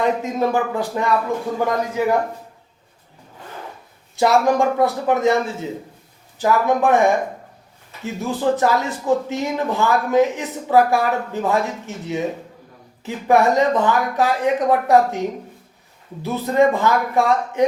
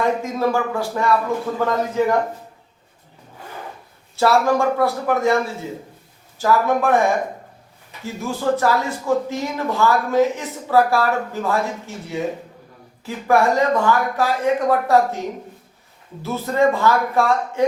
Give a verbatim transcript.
तीन नंबर प्रश्न है, आप लोग खुद बना लीजिएगा। चार नंबर प्रश्न पर ध्यान दीजिए। चार नंबर है कि दो सौ चालीस को तीन भाग में इस प्रकार विभाजित कीजिए कि पहले भाग का एक बट्टा तीन, दूसरे भाग का एक